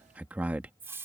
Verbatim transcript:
I cried.